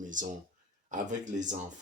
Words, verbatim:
maison avec les enfants.